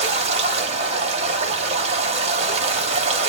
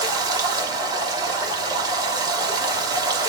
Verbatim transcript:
(no speech)